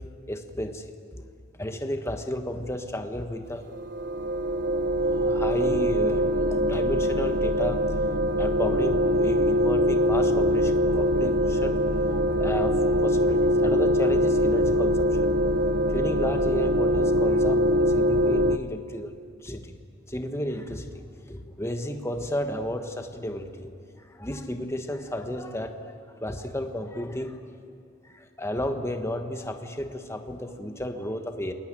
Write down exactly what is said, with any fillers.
expensive. Additionally, classical computers struggle with the high uh, dimensional data and problem involving vast computation of possibilities. Another challenge is energy consumption. Training large A I models consume significantly electricity, significant electricity, raising concern about sustainability. This limitation suggests that classical computing alone may not be sufficient to support the future growth of A I.